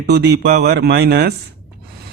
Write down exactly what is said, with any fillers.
to the power minus